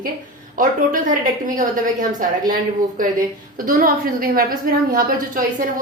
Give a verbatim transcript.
ठीक है। और टोटल थायराइडेक्टमी का मतलब है कि हम सारा ग्लैंड रिमूव कर दें, तो दोनों ऑप्शन होते हैं हमारे पास। फिर हम यहाँ पर जो चॉइस है ना